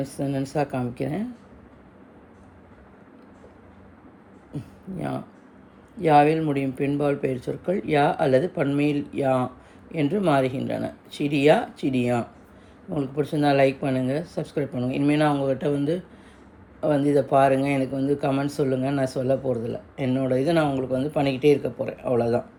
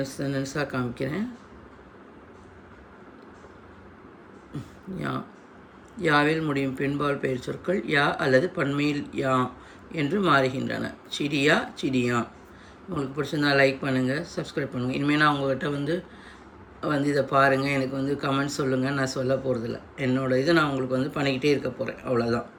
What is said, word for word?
நன்ஸாக காமிக்கிறேன். யா யாவில் முடியும் பெண்பால் பெயர் சொற்கள் யா அல்லது பன்மையில் யா என்று மாறுகின்றன. சிடியா, சிடியா. உங்களுக்கு பிடிச்சிருந்தா லைக் பண்ணுங்கள், சப்ஸ்கிரைப் பண்ணுங்கள். இனிமேல் நான் உங்கள்கிட்ட வந்து வந்து இதை பாருங்கள், எனக்கு வந்து கமெண்ட் சொல்லுங்கள். நான் சொல்ல போகிறதில்ல, என்னோடய இது நான் உங்களுக்கு வந்து பண்ணிக்கிட்டே இருக்க போகிறேன். அவ்வளோதான்.